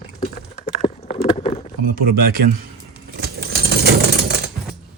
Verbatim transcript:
I'm gonna put it back in.